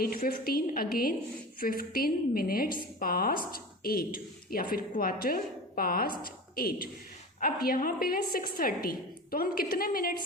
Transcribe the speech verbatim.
Eight fifteen, again fifteen minutes past eight या फिर quarter past eight. अब यहाँ पे है सिक्स थर्टी, तो हम कितने मिनट्स